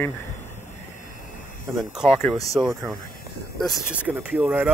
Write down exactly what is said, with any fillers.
and then caulk it with silicone. This is just going to peel right off.